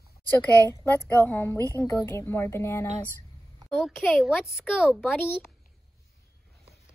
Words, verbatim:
It's okay. Let's go home. We can go get more bananas. Okay, let's go, buddy.